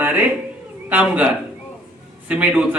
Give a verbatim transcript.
कामगार सिमेंट